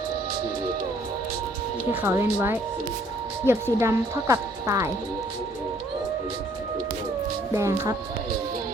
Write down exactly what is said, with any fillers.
ที่เขาเล่นไว้เหยียบสีดำเท่ากับตายแดงครับ